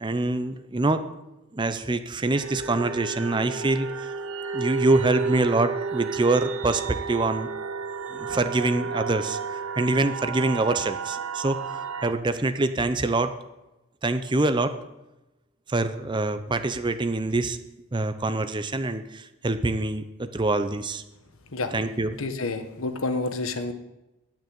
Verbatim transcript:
And you know, as we finish this conversation, I feel you you helped me a lot with your perspective on forgiving others and even forgiving ourselves. So I would definitely thanks a lot thank you a lot for uh, participating in this uh, conversation and helping me uh, through all this. Yeah, Thank you. it is a good conversation